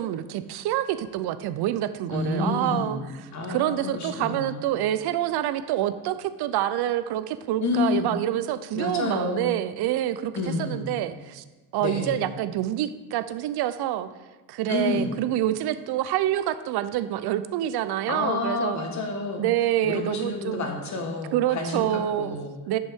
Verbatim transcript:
이렇게 피하게 됐던 것 같아요, 모임 같은 거를. 아, 음. 그런 데서 아, 또 가면은 또 예, 새로운 사람이 또 어떻게 또 나를 그렇게 볼까 음. 막 이러면서 두려운 맞아요. 마음에 예, 그렇게 음. 했었는데 어, 네. 이제는 약간 용기가 좀 생겨서 그래. 음. 그리고 요즘에 또 한류가 또 완전 막 열풍이잖아요. 아, 그래서 맞아요. 네, 너무 물어보시는 분도 좀 많죠. 관심 그렇죠. 갖고. 네.